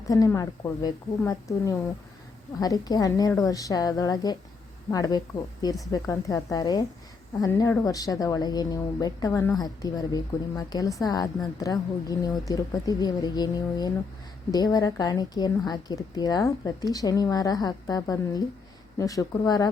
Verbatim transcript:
ಪ್ರಾರ್ಥನೆ ಮಾಡಿಕೊಳ್ಬೇಕು. ಮತ್ತು ನೀವು ಹರಕೆ ಹನ್ನೆರಡು ವರ್ಷದೊಳಗೆ ಮಾಡಬೇಕು, ತೀರಿಸಬೇಕು ಅಂತ ಹೇಳ್ತಾರೆ. ಹನ್ನೆರಡು ವರ್ಷದ ಒಳಗೆ ನೀವು ಬೆಟ್ಟವನ್ನು ಹತ್ತಿ ಬರಬೇಕು. ನಿಮ್ಮ ಕೆಲಸ ಆದ ನಂತರ ಹೋಗಿ ನೀವು ತಿರುಪತಿ ದೇವರಿಗೆ ನೀವು ಏನು ದೇವರ ಕಾಣಿಕೆಯನ್ನು ಹಾಕಿರ್ತೀರಾ, ಪ್ರತಿ ಶನಿವಾರ ಹಾಕ್ತಾ ಬಂದು ನೀವು ಶುಕ್ರವಾರ